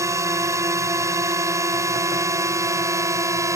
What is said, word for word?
(no speech)